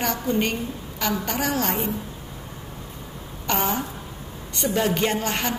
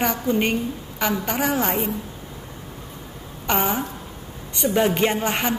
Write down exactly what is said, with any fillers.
Merah Kuning antara lain: A. Sebagian lahan